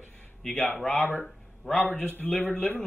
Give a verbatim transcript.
You got Robert. Robert just delivered living